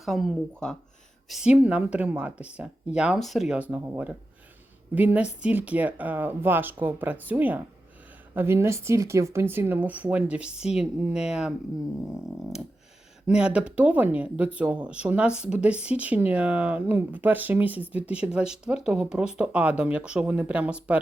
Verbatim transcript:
хамуха. Всім нам триматися. Я вам серйозно говорю. Він настільки е, важко працює, він настільки в пенсійному фонді всі не, не адаптовані до цього, що у нас буде січень, ну, перший місяць дві тисячі двадцять четвертого просто адом, якщо вони прямо з